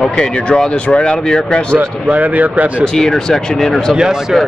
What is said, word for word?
Okay, and you're drawing this right out of the aircraft system? Right, right out of the aircraft the system. The T intersection in or something yes, like sir. that?